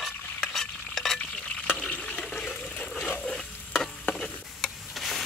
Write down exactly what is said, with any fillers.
(no speech)